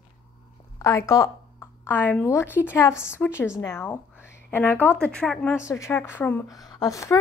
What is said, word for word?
I got, I'm lucky to have switches now, and I got the Trackmaster track from a thrift